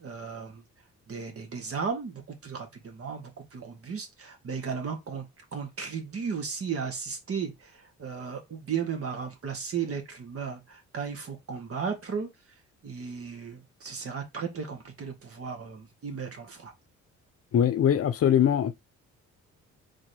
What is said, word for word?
euh, des, des, des armes beaucoup plus rapidement, beaucoup plus robustes, mais également con, contribue aussi à assister euh, ou bien même à remplacer l'être humain quand il faut combattre, et ce sera très très compliqué de pouvoir euh, y mettre en frein. Oui, oui, absolument.